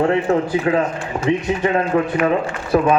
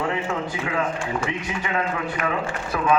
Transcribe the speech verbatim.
ఎవరైతే వచ్చి ఇక్కడ వీక్షించడానికి వచ్చినారో సో